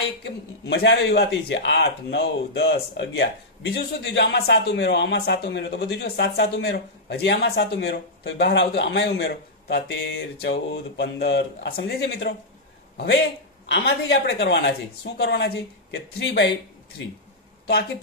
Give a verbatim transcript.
એક મજા આવે એવી વાત છે આઠ નવ દસ અગિયાર બીજું શું થયું આમાં સાત ઉમેરો આમાં સાત ઉમેરો તો બધું જો સાત સાત ઉમેરો હજી આમાં સાત ઉમેરો તો બહાર આવતું આમાં ઉમેરો તો આ તેર ચૌદ પંદર આ સમજે છે મિત્રો હવે આમાંથી જ આપણે કરવાના છે શું કરવાના છે કે થ્રી બાય થ્રી તો આખી